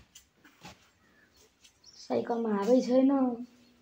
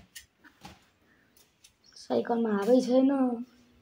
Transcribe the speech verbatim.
साइकलमा हावै छैन।